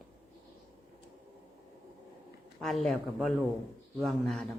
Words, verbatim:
ปั้นแล้วกับบ่รู้ล่วงหน้าดอก